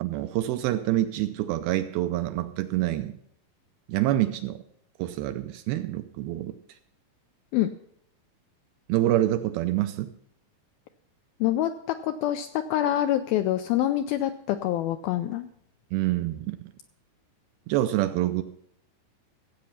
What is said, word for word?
あの舗装された道とか街灯が全くない山道のコースがあるんですね、ロックボードって。うん。登られたことあります？登ったこと下からあるけど、その道だったかはわかんない。うん。じゃあおそらくロック